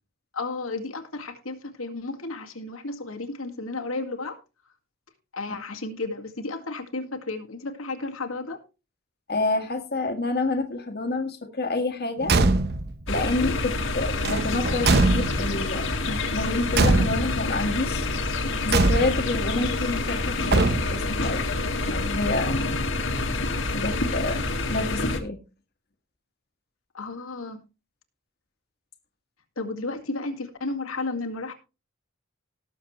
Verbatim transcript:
آه، دي أكتر حاجتين فاكراهم، ممكن عشان وإحنا صغيرين كان سننا قريب لبعض، آآ عشان كده، بس دي أكتر حاجتين فاكراهم، أنتِ فاكرة حاجة من الحضانة؟ آآ حاسة إن أنا وأنا في الحضانة مش فاكرة أي حاجة، لإني كنت باتنطط كتير في ال ما بين كل حضانة، فما عنديش ذكريات غير إن أنا كنت مسافرة في الصيف بسيطة أوي، يعني هي حاجات لا تذكر. آه. طب ودلوقتي بقى أنتِ في أنهي مرحلة من المراحل؟